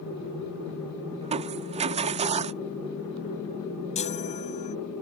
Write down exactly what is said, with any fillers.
(no speech)